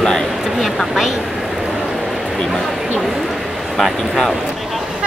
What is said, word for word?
อะไรจะเพียงต่อไปดีมากหิวมากินข้าว